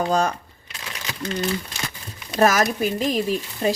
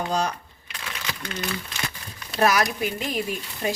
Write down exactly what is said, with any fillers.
రాగి పిండి, ఇది ఫ్రెష్